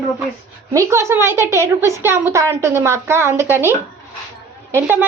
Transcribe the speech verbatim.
rupees మీకోసం అయితే ten రూపీస్కి అమ్ముతా అంటుంది మా అక్క, అందుకని ఎంత